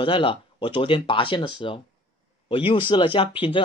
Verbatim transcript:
在了我昨天拔线的时候，我又试了一下拼这个